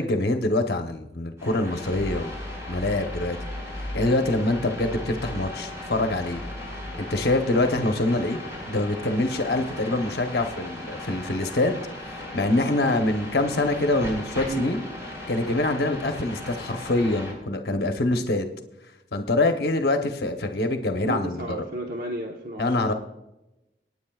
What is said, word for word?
الجماهير دلوقتي عن الكرة المصرية ملاعب دلوقتي. يعني دلوقتي لما انت بجد بتفتح ماتش تتفرج عليه، انت شايف دلوقتي احنا وصلنا لايه؟ ده ما بيتكملش ألف تقريبا مشجع في ال... في, ال... في الاستاد، مع ان احنا من كام سنة كده ولا من شوية سنين كان الجماهير عندنا بتقفل الاستاد حرفيا، كنا كانوا بيقفلوا الاستاد. فانت رايك ايه دلوقتي في, في غياب الجماهير عن تسعة المدرج؟ ألفين وثمانية يا ألفين وعشرة. نهار